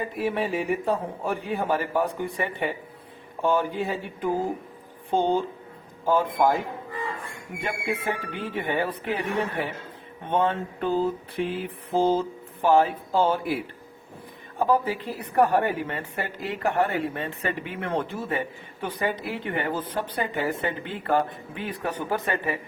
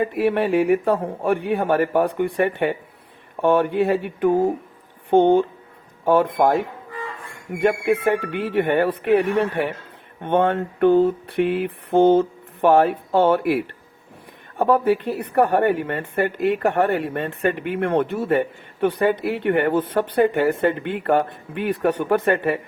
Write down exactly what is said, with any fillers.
Set ए मैं ले लेता हूँ और ये हमारे पास कोई सेट है और ये है जी टू फोर और फाइव, जबकि सेट बी जो है उसके एलिमेंट हैं one two three four five और एट। अब आप देखें इसका हर एलिमेंट, सेट ए का हर एलिमेंट सेट बी में मौजूद है, तो सेट ए जो है वो सबसेट है सेट बी का, बी इसका सुपर सेट है।